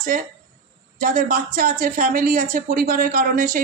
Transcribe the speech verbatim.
আছে, যাদের বাচ্চা আছে, ফ্যামিলি আছে, পরিবারের কারণে সেই